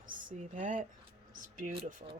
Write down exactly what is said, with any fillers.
See that? It's beautiful.